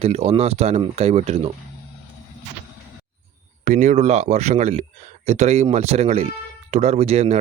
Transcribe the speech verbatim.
വിഭാഗത്തിൽ ഒന്നാം സ്ഥാനം കൈവിട്ടിരുന്നു. പിന്നീടുള്ള വർഷങ്ങളിൽ ഇത്രയും മത്സരങ്ങളിൽ തുടർ വിജയം നേടാൻ